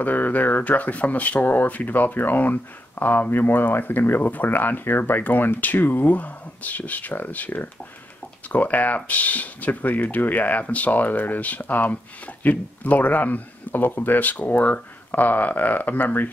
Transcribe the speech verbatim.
whether they're directly from the store or if you develop your own, um, you're more than likely going to be able to put it on here by going to, let's just try this here. Let's go apps. Typically you do it, yeah, app installer, there it is. Um, you load it on a local disk or uh, a memory